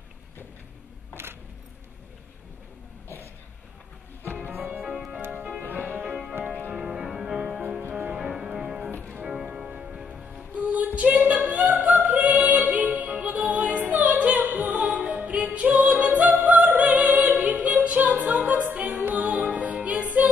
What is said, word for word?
Чудо